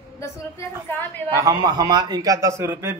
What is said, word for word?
दस रुपया हम कहाँ हम हम इनका दस रुपये